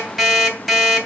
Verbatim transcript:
(no speech)